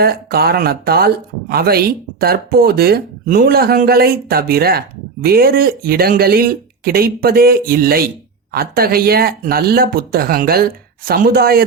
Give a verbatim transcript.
காரணத்தால் அவை தற்போது நூலகங்களை தவிர வேறு இடங்களில் கிடைப்பதே இல்லை. அத்தகைய நல்ல புத்தகங்கள் சமுதாய